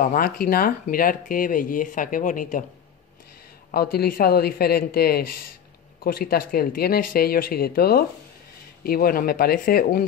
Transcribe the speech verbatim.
La máquina, mirad qué belleza, qué bonito. Ha utilizado diferentes cositas que él tiene, sellos y de todo. Y bueno, me parece un